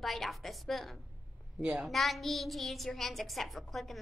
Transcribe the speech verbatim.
bite off the spoon. Yeah. Not needing to use your hands except for clicking